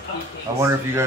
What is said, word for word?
I wonder if you guys